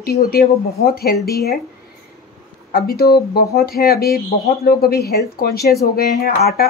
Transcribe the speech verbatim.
रोटी होती है वो बहुत हेल्दी है। अभी तो बहुत है, अभी बहुत लोग अभी हेल्थ कॉन्शियस हो गए हैं। आटा